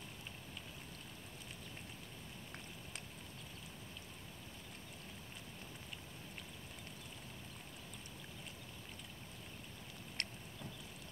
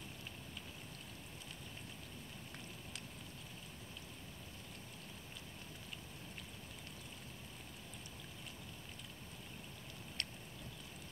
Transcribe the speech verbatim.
(no speech)